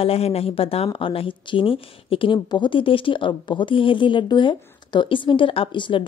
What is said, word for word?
वाला है, ना ही बादाम और ना ही चीनी, लेकिन ये बहुत ही टेस्टी और बहुत ही हेल्दी लड्डू है। तो इस विंटर आप इस लड्डू